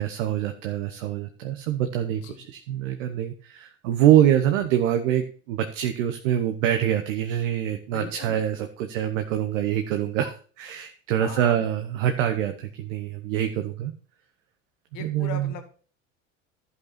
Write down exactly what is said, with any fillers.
ऐसा हो जाता है, वैसा हो जाता है, सब बताने की कोशिश की। मैंने कहा नहीं, अब वो हो गया था ना दिमाग में एक बच्चे के उसमें वो बैठ गया था कि नहीं, नहीं इतना अच्छा बिल्कुल। है, सब कुछ है, मैं करूँगा, यही करूँगा। थोड़ा-सा हाँ, हट आ गया था कि नहीं अब यही करूँगा। तो फिर एक पूरा मैं मतलब